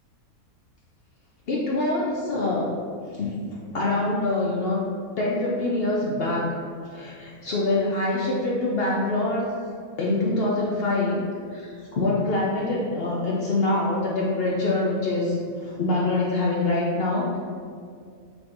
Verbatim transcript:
It was uh, around uh, you know ten fifteen years back. So when I shifted to Bangalore in two thousand five, what climate it, uh, it's now, the temperature which is Bangalore is having right now,